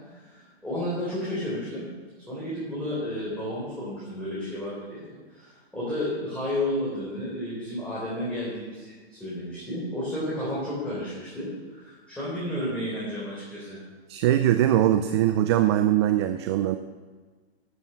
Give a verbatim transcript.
Onun adına çok şaşırmıştım. Sonra gidip bunu e, babama sormuştum, böyle bir şey var mı diye. O da hayır olmadığını, e, bizim aleme geldiğimizi söylemişti. O sırada kafam çok karışmıştı. Şu an bilmiyorum neye inanacağım açıkçası. Şey diyor değil mi oğlum, senin hocan maymundan gelmiş ondan.